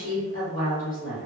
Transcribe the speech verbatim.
sheaf of Wilder's letters.